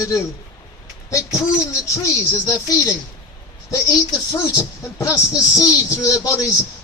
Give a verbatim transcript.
to do. They prune the trees as they're feeding. They eat the fruit and pass the seed through their bodies